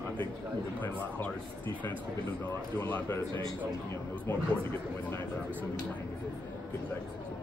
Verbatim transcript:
I think we've been playing a lot harder defense. We've been doing a lot, doing a lot better things. And, you know, it was more important to get the win tonight, but obviously we want to get it back.